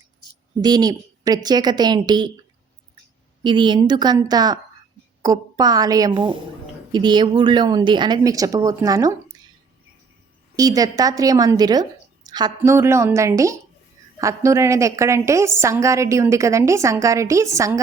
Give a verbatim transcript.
దీని ప్రత్యేకత ఏంటి, ఇది ఎందుకంత గొప్ప ఆలయము, ఇది ఏ ఊళ్ళో ఉంది అనేది మీకు చెప్పబోతున్నాను. ఈ దత్తాత్రేయ మందిర్ హత్నూరులో ఉందండి. హత్నూరు అనేది ఎక్కడంటే సంగారెడ్డి ఉంది కదండి, సంగారెడ్డి సంగా